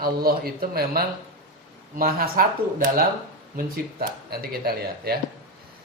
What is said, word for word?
Allah itu memang maha satu dalam mencipta. Nanti kita lihat ya.